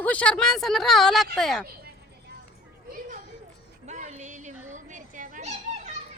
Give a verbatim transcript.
हुशार माणसानं राहावं लागतं या.